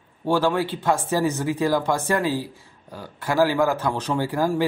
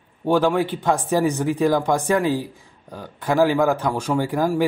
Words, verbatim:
o damai ki pastiani zritelan pastiani kanali mara thamoshome kinan